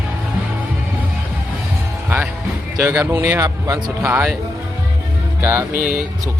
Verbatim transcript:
ไปเจอกันพรุ่งนี้ครับวันสุดท้ายก็มีสุข